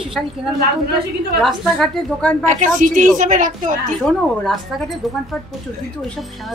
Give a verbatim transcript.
রাস্তাঘাটে দোকানপাট শোনো রাস্তাঘাটে দোকানপাট প্রচুর, কিন্তু ওইসব